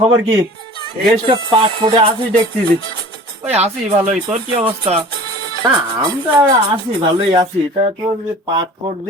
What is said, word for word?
খবর কি? এসব পাসপোর্টে আসিস দেখছিস? ওই আসি ভালোই। তোর কি অবস্থা? না আমরা আসি ভালোই আছি। তা তোর যে পাসপোর্ট